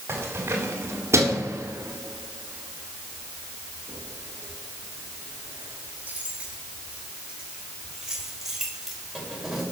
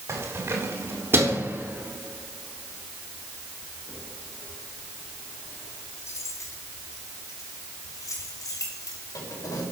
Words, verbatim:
(no speech)